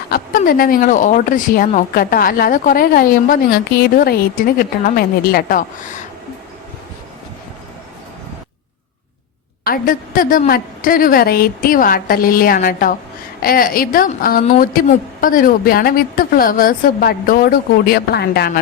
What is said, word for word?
അപ്പം തന്നെ നിങ്ങൾ ഓർഡർ ചെയ്യാൻ നോക്കുക കേട്ടോ. അല്ലാതെ കുറേ കഴിയുമ്പോൾ നിങ്ങൾക്ക് ഈ ഒരു റേറ്റിന് കിട്ടണം എന്നില്ല കേട്ടോ. അടുത്തത് മറ്റൊരു വെറൈറ്റി വാട്ടർ ലില്ലിയാണ് കേട്ടോ. ഇത് നൂറ്റി മുപ്പത് രൂപയാണ്. വിത്ത് ഫ്ലവേഴ്സ് ബഡോട് കൂടിയ പ്ലാന്റ് ആണ്.